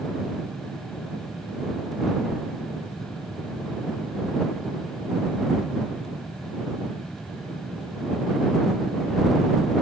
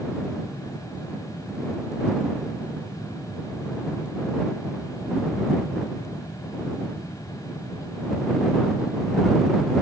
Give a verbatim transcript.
(no speech)